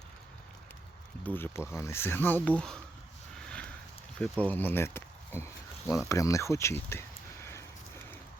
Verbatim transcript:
Дуже поганий сигнал був. Випала монета. О, вона прям не хоче йти.